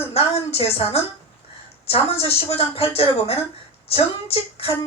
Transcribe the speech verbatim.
낳은 제사는 잠언서 십오 장 팔 절에 보면 정직한